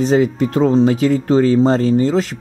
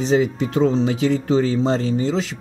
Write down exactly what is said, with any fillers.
Елизаветы Петровны на территории Марьиной Рощи